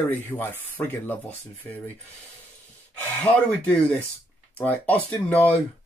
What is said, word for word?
who I friggin' love Austin Theory. How do we do this? Right, Austin, no.